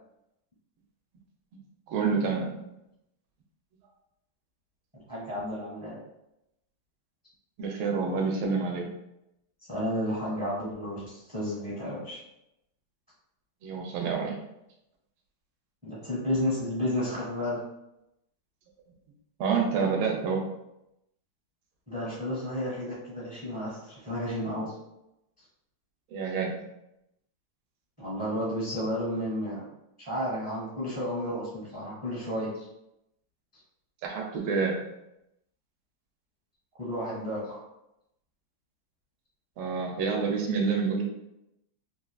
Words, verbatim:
كله تمام. الحاج عبد العامل ايه؟ بخير والله، بيسلم عليك. سلام الحاج عبد النور أستاذ بيتا يا باشا. يوصل يا عمي. بس البيزنس البيزنس خد بالك. اه انت بدأت اهو. ده الفلوس وهي في ايدك كده غشيمة يا اسطى، شكلها غشيمة أوي. يا جدع. والله الواد لسه بقاله من مش عارف يا عم، كل شوية يقوم يرقص من الفرحة كل شوية. سحبته كده. كل واحد باكو. اه يلا بسم الله بنقول.